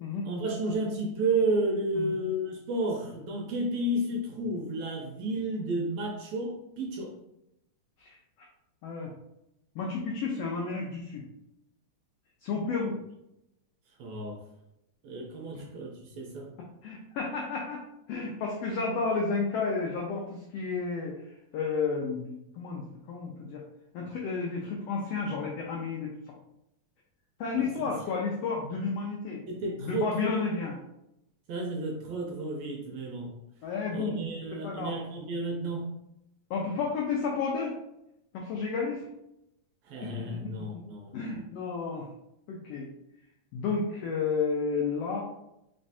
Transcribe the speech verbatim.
On Mhm. va changer un petit peu Mhm. le, le sport. Dans quel pays se trouve la ville de Machu Picchu? Alors, Machu Picchu, c'est en Amérique du Sud. C'est au Pérou. Oh, euh, comment tu, tu sais ça? Parce que j'adore les Incas et j'adore tout ce qui est, euh, comment, comment on peut dire, un truc, euh, des trucs anciens, genre les pyramides et tout ça. Enfin, Ah, ça, l'histoire, quoi, l'histoire de l'humanité. c'était Le trop, trop. babylonien. Ça, c'était trop, trop vite, mais bon. Eh, On bon, est, c'est euh, pas on est grave. à combien maintenant? On peut pas compter ça pour deux? Comme ça, j'égalise? Non, non. Non. Ok. Donc, euh, là.